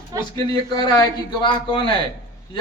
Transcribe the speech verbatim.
उसके लिए कह रहा है कि गवाह कौन है,